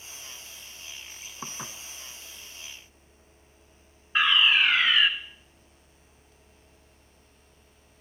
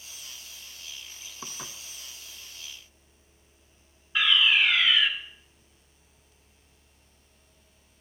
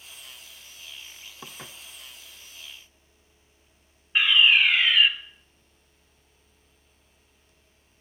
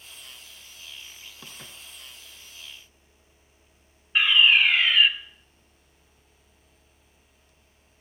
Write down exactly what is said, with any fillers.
(no speech)